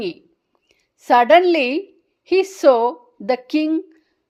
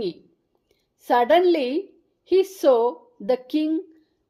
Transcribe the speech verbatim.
Suddenly he saw the king